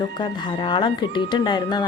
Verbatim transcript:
ഒക്കെ ധാരാളം കിട്ടിയിട്ടുണ്ടായിരുന്നതാണ്.